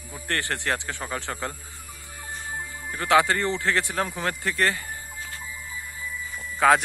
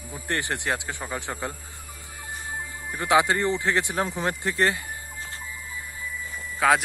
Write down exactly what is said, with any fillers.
ঘুরতে এসেছি আজকে সকাল সকাল। একটু তাড়াতাড়িও উঠে গেছিলাম ঘুমের থেকে, কাজ